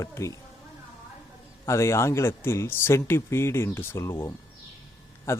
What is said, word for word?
பற்றி. அதை ஆங்கிலத்தில் சென்டிபீடு என்று சொல்லுவோம்.